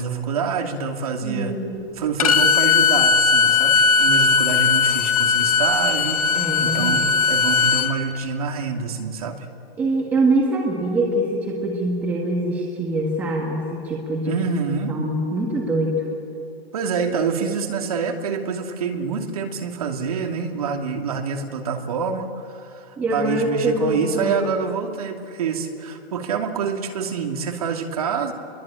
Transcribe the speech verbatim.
da faculdade, então eu fazia... Foi, foi bom pra ajudar, assim, sabe? A minha faculdade é muito difícil de conseguir estágio, então é bom que deu uma ajudinha na renda, assim, sabe? E eu nem sabia que esse tipo de emprego existia, sabe? Esse tipo de função. Uhum. Muito doido. Pois é, então, eu fiz isso nessa época e depois eu fiquei muito tempo sem fazer, nem larguei, larguei essa plataforma, parei de mexer com isso, aí agora eu voltei pra esse. Porque é uma coisa que, tipo assim, você faz de casa,